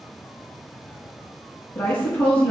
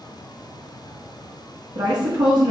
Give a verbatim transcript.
but I suppose